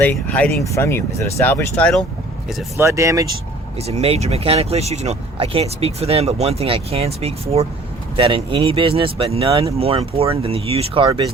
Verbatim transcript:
they hiding from you? Is it a salvage title? Is it flood damage? Is it major mechanical issues? You know, I can't speak for them, but one thing I can speak for, that in any business, but none more important than the used car business,